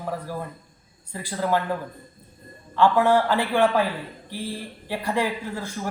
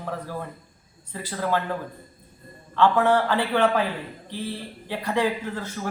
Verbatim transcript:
महाराज गव्हाणे श्री क्षेत्र मांडवगड. आपण अनेक वेळा पाहिलंय की एखाद्या व्यक्तीला जर शुगर